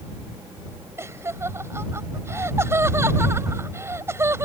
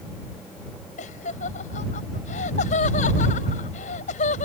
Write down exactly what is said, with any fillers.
(no speech)